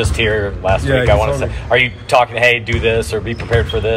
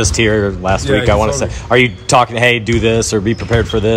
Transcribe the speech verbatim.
Just here last yeah, week, I want to say, are you talking, hey, do this or be prepared for this?